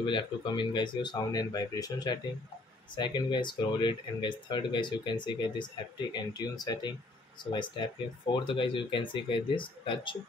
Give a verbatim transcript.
you will have to come in guys your sound and vibration setting. Second guys, scroll it, and guys third guys you can see guys this haptic and tune setting. So guys tap here. Fourth guys you can see guys this touch